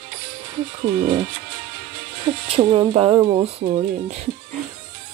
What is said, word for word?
太苦了，穷人白恶魔锁链。